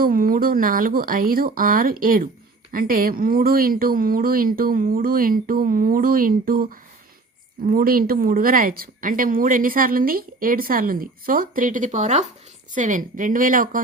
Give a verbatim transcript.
మూడు నాలుగు ఐదు ఆరు ఏడు అంటే మూడు ఇంటూ మూడు ఇంటూ మూడు ఇంటూ మూడు ఇంటూ మూడు ఇంటూ మూడుగా రాయొచ్చు. అంటే మూడు ఎన్నిసార్లు ఉంది? ఏడు సార్లు ఉంది. So three to the power of seven రెండు వేల ఒక